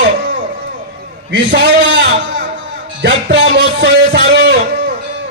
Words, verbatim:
विसावा जत्रा महोत्सव सारो